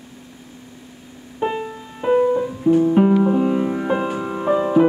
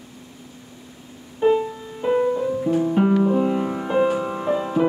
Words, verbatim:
(no speech)